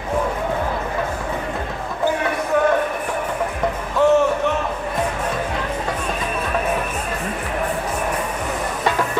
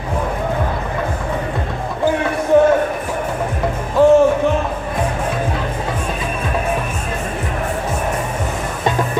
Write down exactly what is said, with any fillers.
Oh, God.